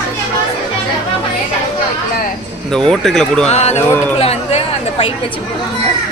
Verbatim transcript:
இந்த ஓட்டுக்குள்ள போடுவாங்க. அந்த ஓட்டுக்குள்ள வந்து அந்த பைப் வச்சு போடுவாங்க.